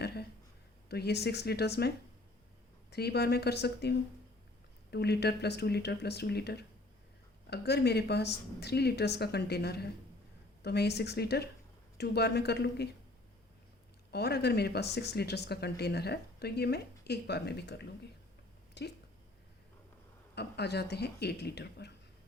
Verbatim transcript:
है, तो ये सिक्स लीटर्स में थ्री बार में कर सकती हूँ, two litre plus two litre plus two litre. अगर मेरे पास थ्री लीटर्स का कंटेनर है तो मैं ये सिक्स लीटर टू बार में कर लूँगी, और अगर मेरे पास सिक्स लीटर्स का कंटेनर है तो ये मैं एक बार में भी कर लूँगी। ठीक, अब आ जाते हैं एट लीटर पर।